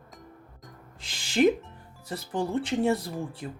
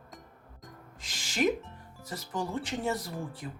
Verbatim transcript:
Щ – це сполучення звуків.